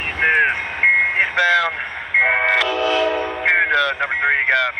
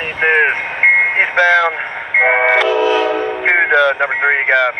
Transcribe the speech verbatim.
Move eastbound to the number three, guys.